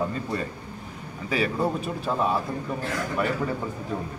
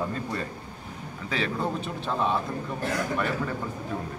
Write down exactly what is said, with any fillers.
అన్నీ పోయాయి. అంటే ఎక్కడో ఒక చోటు చాలా ఆతంకం, భయపడే పరిస్థితి ఉంది.